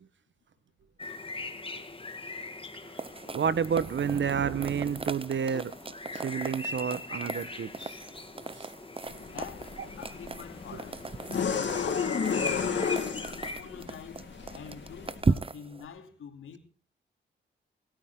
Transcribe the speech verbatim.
What about when they are mean to their siblings or another kids? They may apologize and do something nice to make